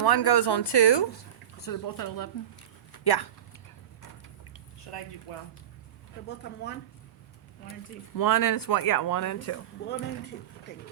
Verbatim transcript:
One goes on two. So they're both at eleven? Yeah. Should I do, well, they're both on one? One and two. One and it's one, yeah, one and two. One and two, thank you.